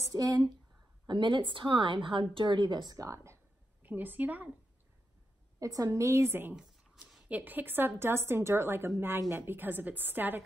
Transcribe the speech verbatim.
in a minute's time how dirty this got. Can you see that? It's amazing. It picks up dust and dirt like a magnet because of its static